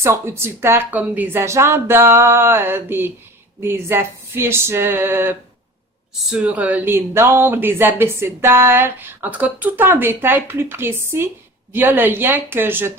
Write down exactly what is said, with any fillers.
sont utilitaires comme des agendas, euh, des, des affiches euh, sur euh, les nombres, des abécédaires, en tout cas tout en détail plus précis via le lien que je